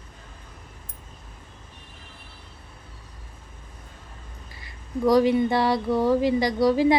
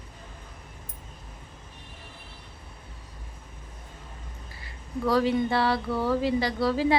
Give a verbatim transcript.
Govinda Govinda Govinda